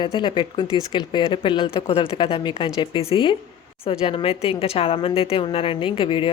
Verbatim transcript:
అయితే ఇలా పెట్టుకుని తీసుకెళ్ళిపోయారు. పిల్లలతో కుదరదు కదా మీకు అని చెప్పేసి. సో జనం అయితే ఇంకా చాలామంది అయితే ఉన్నారండి. ఇంకా వీడియో